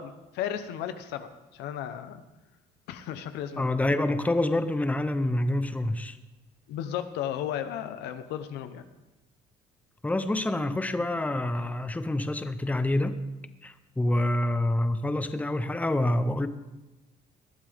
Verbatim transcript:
فارس الملك السبع، عشان انا مش فاكر اسمه. اه ده هيبقى مقتبس برضو من عالم جيم اوف ثرونز. بالظبط اه، هو هيبقى مقتبس منهم يعني. خلاص بص انا هخش بقى اشوف المسلسل اللي قلت لي عليه ده، واخلص كده اول حلقة واقول